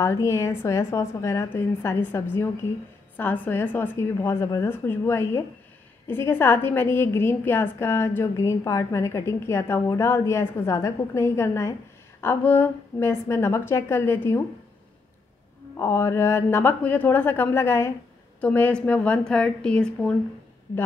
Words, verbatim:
डाल दिए हैं सोया सॉस वगैरह। तो इन सारी सब्जियों की साथ सोया सॉस की भी बहुत ज़बरदस्त खुशबू आई है। इसी के साथ ही मैंने ये ग्रीन प्याज का जो ग्रीन पार्ट मैंने कटिंग किया था वो डाल दिया। इसको ज़्यादा कुक नहीं करना है। अब मैं इसमें नमक चेक कर लेती हूँ और नमक मुझे थोड़ा सा कम लगा है तो मैं इसमें वन थर्ड टी स्पून